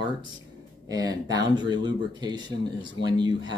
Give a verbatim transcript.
parts. And boundary lubrication is when you have